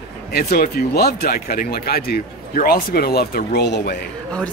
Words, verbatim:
And so if you love die cutting like I do, you're also going to love the roll away. Oh,